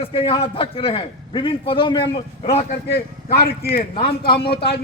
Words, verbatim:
के यहाँ अध्यक्ष रहे, विभिन्न पदों में रह करके कार्य किए, नाम का मोहताज